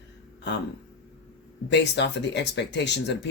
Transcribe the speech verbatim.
um, based off of the expectations of the people